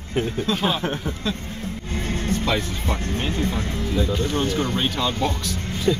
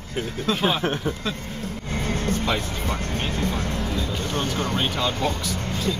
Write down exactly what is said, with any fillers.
This place is fucking mental fucking. Everyone's got a retard box.